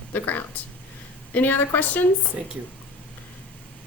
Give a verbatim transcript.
the ground. Any other questions? Thank you.